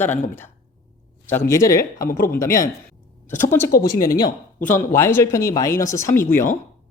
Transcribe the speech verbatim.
다라는 겁니다. 자, 그럼 예제를 한번 풀어본다면 자, 첫 번째 거 보시면은요, 우선 y절편이 마이너스 삼이고요.